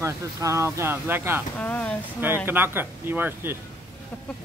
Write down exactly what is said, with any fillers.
Maar het is gaan halen, ja, lekker. Ah, is Kijk, knakken, die worstjes.